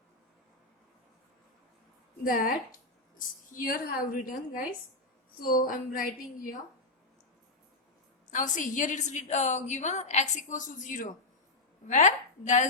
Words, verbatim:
that here I have written, guys. So I'm writing here. Now see, here it is uh, given x equals to zero, where there is